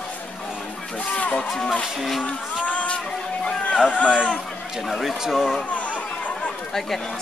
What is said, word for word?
um, press-boxing machines, I have my generator. Okay.